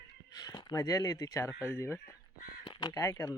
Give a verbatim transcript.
मजा आली होती चार पाच दिवस, पण काय करणार.